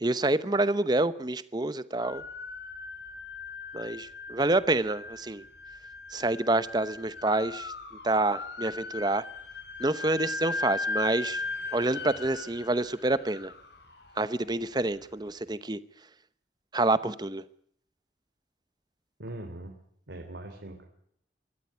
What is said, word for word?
E eu saí pra morar de aluguel com minha esposa e tal. Mas valeu a pena, assim, sair debaixo das asas dos meus pais, tentar me aventurar. Não foi uma decisão fácil, mas olhando pra trás assim, valeu super a pena. A vida é bem diferente quando você tem que ralar por tudo. Uhum. É, imagino, cara.